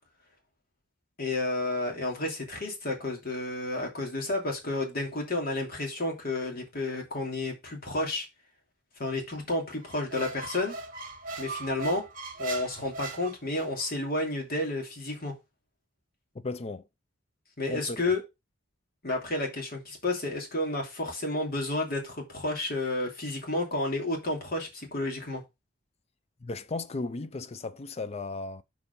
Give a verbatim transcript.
Et, euh, et en vrai, c'est triste à cause de, à cause de ça, parce que d'un côté, on a l'impression que les, pe- qu'on est plus proche, enfin, on est tout le temps plus proche de la personne, mais finalement, on se rend pas compte, mais on s'éloigne d'elle physiquement. Complètement. Mais est-ce Complètement. que, mais après, la question qui se pose, c'est est-ce qu'on a forcément besoin d'être proche euh, physiquement quand on est autant proche psychologiquement? Ben, je pense que oui, parce que ça pousse à la,